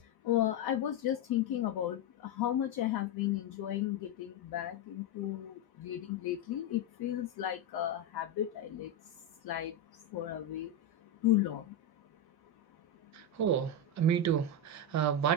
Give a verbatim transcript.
Well, I was just thinking about how much I have been enjoying getting back into reading lately. It feels like a habit I let slide for a way too long. Oh, me too. Uh, what